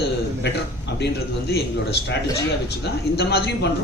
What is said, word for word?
Better அப்படின்றது வந்து எங்களோட ஸ்ட்ராட்டஜியாக வச்சு தான் இந்த மாதிரியும் பண்ணுறோம்.